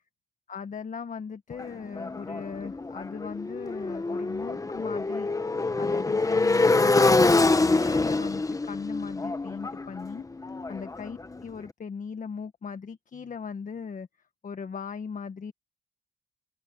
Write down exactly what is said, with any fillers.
அதெல்லாம் வந்துட்டு ஒரு அது வந்து ஒரு மூக்கு மாதிரி அந்த டிசைன்ல கையில வந்துட்டு கண்ணு மாதிரி பெயிண்ட் பண்ணி, அந்த கைக்கு ஒரு பெ நீல மூக்கு மாதிரி கீழ வந்து ஒரு வாய் மாதிரி